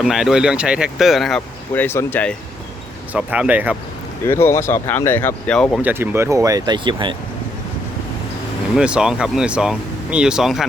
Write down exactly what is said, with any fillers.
จำหน่ายโดยเรื่องใช้แท็กเตอร์นะครับผู้ใดสนใจสอบถามได้ครับหรือโทรมาสอบถามได้ครับเดี๋ยวผมจะทิมเบอร์โทรไว้ใต้คลิปให้มือสองครับมือสองมีอยู่สองคัน